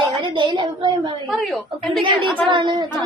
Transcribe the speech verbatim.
പറയോ?